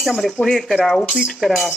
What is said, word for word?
त्याच्यामध्ये पोहे करा, उपीट करा,